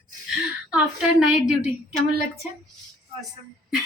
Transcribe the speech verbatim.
After night duty কেমন লাগছে? অসম।